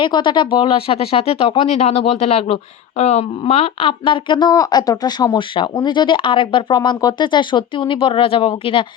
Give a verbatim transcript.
এই কথাটা বলার সাথে সাথে তখনই ধানু বলতে লাগলো, মা আপনার কেন এতটা সমস্যা? উনি যদি আরেকবার প্রমাণ করতে চায় সত্যি উনি বড় রাজা বাবু কিনা